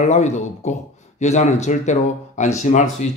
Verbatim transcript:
나위도 없고 여자는 절대로 안심할 수 있지